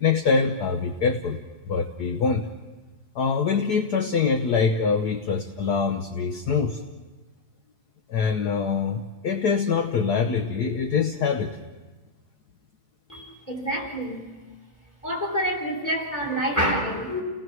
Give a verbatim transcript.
Next time, I'll be careful, but we won't. Uh, we'll keep trusting it like uh, we trust alarms we snooze. And uh, it is not reliability, it is habit. Exactly. Autocorrect reflects our lifestyle.